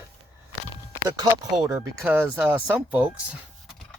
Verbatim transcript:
the cup holder, because uh, some folks